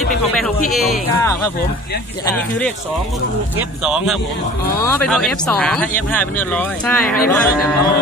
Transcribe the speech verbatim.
นี่เป็นของแบรนด์ของพี่เองเก้าครับผมอันนี้คือเลขสองก็คือ เอฟ สองครับผมอ๋อเป็นของ เอฟ สองถ้า เอฟ ห้าเป็นเดือนร้อยใช่ค่ะ